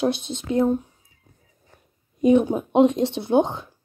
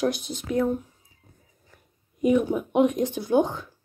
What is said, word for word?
eerste speel. Hier op mijn allereerste vlog.